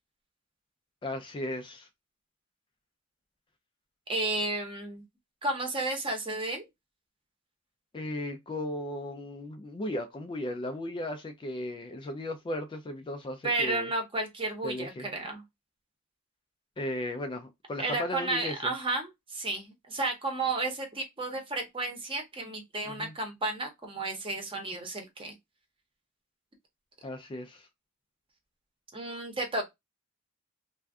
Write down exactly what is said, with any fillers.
Así es. Em, ¿cómo se deshace de él? Eh, con bulla, con bulla. La bulla hace que el sonido fuerte, estrepitoso, hace Pero que no cualquier se bulla, aleje. creo. Eh, bueno, con las Era campanas de con una el, iglesia. ajá, sí. O sea, como ese tipo de frecuencia que emite una Ujú. campana, como ese sonido es el que Así es. mm, te toca.